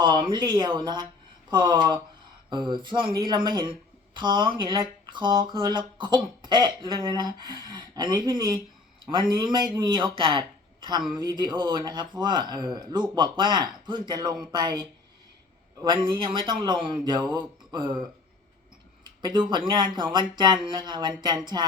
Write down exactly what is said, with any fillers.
ผอมเรียวนะคะพอเออช่วงนี้เราไม่เห็นท้องเห็นแล้วคอเคิร์แล้วก้มแพะเลยนะอันนี้พี่นีวันนี้ไม่มีโอกาสทำวิดีโอนะครับเพราะว่าเออลูกบอกว่าเพิ่งจะลงไปวันนี้ยังไม่ต้องลงเดี๋ยวเออไปดูผลงานของวันจันทร์นะคะวันจันทร์เช้า